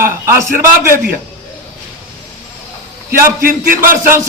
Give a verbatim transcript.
आशीर्वाद दे दिया कि आप तीन तीन बार सांसद